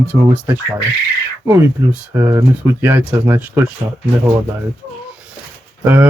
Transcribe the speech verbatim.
Цього вистачає. Ну і плюс несуть яйця, значить точно не голодають. Е,